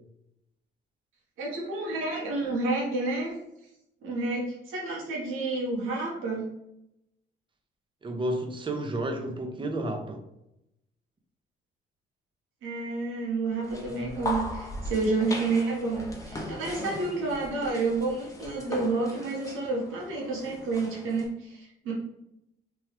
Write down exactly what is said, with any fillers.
É tipo um reggae, um reggae, né? Um reggae. Você gosta de o Rapa? Eu gosto do Seu Jorge, um pouquinho do Rapa. Ah, o Rapa também é bom. Seu Jorge também é bom. Agora, sabe um que eu adoro? Eu vou muito pro lado do rock, mas eu sou, eu falei que eu sou eclética, né?